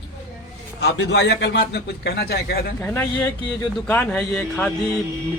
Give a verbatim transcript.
आप भी दुआया कलमात में कुछ कहना चाहें, कह दें। कहना ये है कि ये जो दुकान है ये खादी